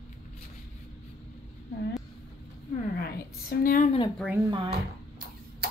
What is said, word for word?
All right, so now I'm going to bring my